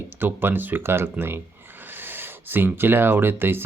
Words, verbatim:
तो पण स्वीकारत नाही. सिंचीला आवडे तैसे